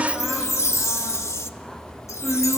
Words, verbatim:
(no speech)